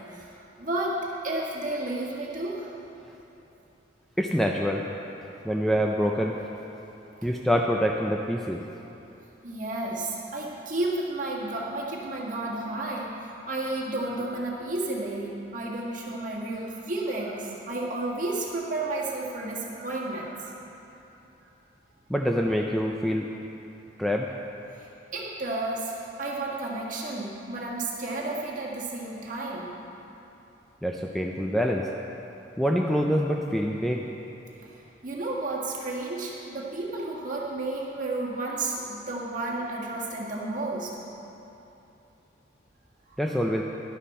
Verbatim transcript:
What if they leave me too? It's natural. When you have broken, you start protecting the pieces. Yes, I keep my gu- I keep my guard high. I don't open up easily. I don't show my real feelings. I always prepare myself for disappointments. But doesn't make you feel trapped. It does. I want connection, but I'm scared of it at the same time. That's a painful balance. Wanting closeness but feeling pain. You know what's strange? The people who hurt me were once the one I trusted the most. That's always